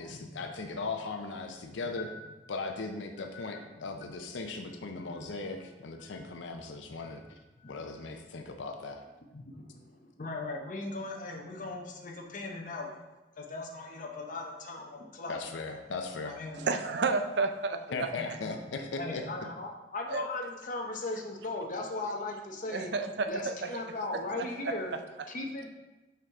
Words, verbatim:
It's, I think it all harmonized together, but I did make the point of the distinction between the Mosaic and the Ten Commandments. I just wondered what others may think about that. Right, right. We ain't going, hey, we're going to stick a pin in that one, because that's going to eat up a lot of time on the clock. That's fair. That's fair. I, mean, hey, I, I know how these conversations go. That's why I like to say, let's camp out right here. Keep it